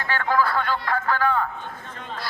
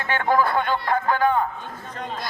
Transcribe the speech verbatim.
কোনো সুযোগ থাকবে না।